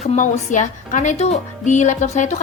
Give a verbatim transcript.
ke mouse ya, karena itu di laptop saya tuh